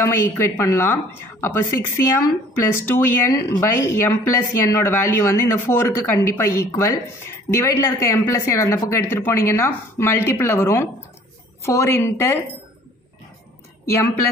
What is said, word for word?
நம்ம ஈக்குவேட் பண்ணலாம். அப்போ six M plus two N by M plus என்னோட வேல்யூ வந்து இந்த ஃபோருக்கு கண்டிப்பாக ஈக்குவல். டிவைடில் இருக்க எம் பிளஸ் என் அந்த பக்கம் எடுத்துகிட்டு போனீங்கன்னா மல்டிப்பிளில் வரும். Four into M plus